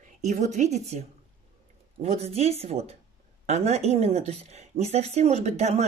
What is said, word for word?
И вот видите, вот здесь вот она именно, то есть не совсем, может быть, домашняя.